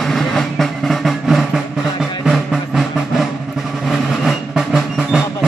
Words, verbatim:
(no speech)